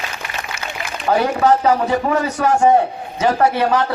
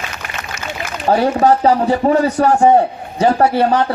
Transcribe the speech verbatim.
और एक बात का मुझे पूर्ण विश्वास है, जब तक ये मात्र